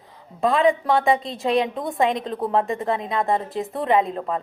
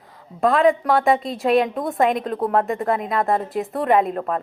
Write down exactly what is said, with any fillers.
భారత్ మాతా key జై అంటూ సైనికులకు మద్దతుగా నినాదాలు చేస్తూ ర్యాలీలో పాల్గొన్నారు.